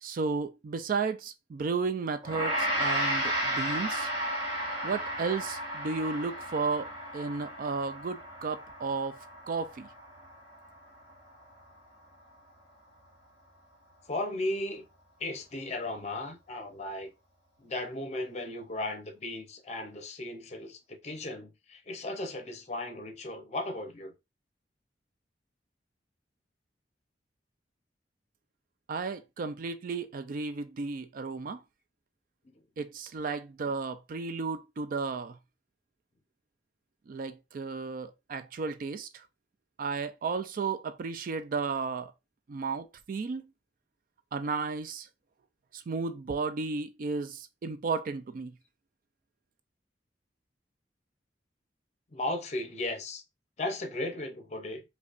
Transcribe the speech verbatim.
So, besides brewing methods and beans, what else do you look for in a good cup of coffee? For me, it's the aroma. I like that moment when you grind the beans and the scene fills the kitchen. It's such a satisfying ritual. What about you? I completely agree with the aroma. It's like the prelude to the like uh, actual taste. I also appreciate the mouth feel. A nice smooth body is important to me. Mouthfeel, yes. That's a great way to put it.